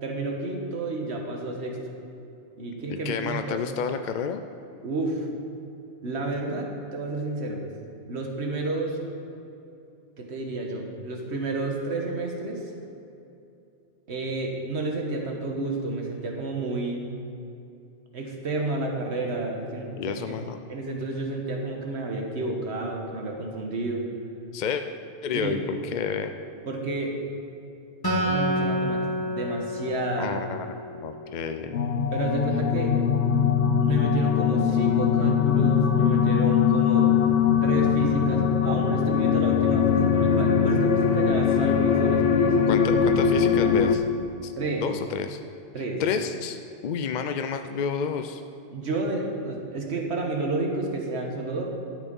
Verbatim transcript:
Terminó quinto y ya pasó a sexto. ¿Y quién ¿Y qué, mano? ¿Te ha quedó? gustado la carrera? Uf, la verdad, te voy a ser sincero. Los primeros, ¿qué te diría yo? Los primeros tres semestres eh, no le sentía tanto gusto, me sentía como muy externo a la carrera. ¿Sí? Y eso, mano. En ese entonces yo sentía como que me había equivocado, que me había confundido. ¿Serio? ¿Y por Sí, qué? porque me gusta mucho matemática, demasiado. Ah, ok. Pero haz de cuenta que me metieron como cinco cálculos, me metieron como tres físicas. Aún no estoy viendo la última física, me falta. Pero esta física ya salgo y todo después. ¿Cuánta- ¿cuántas físicas ves? ¿Dos o Tres, tres? tres. ¿Tres? Uy, mano, yo nomás veo dos. Yo, de- es que para mí lo lógico es que sean solo dos.